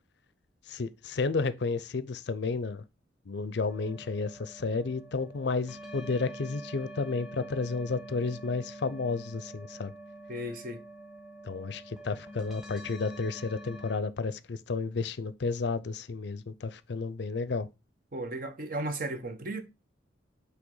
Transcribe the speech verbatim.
se, sendo reconhecidos também na, mundialmente aí essa série, e estão com mais poder aquisitivo também para trazer uns atores mais famosos, assim, sabe? Sei, sei. Então acho que tá ficando, a partir da terceira temporada, parece que eles estão investindo pesado assim mesmo, tá ficando bem legal. Pô, legal. E é uma série comprida?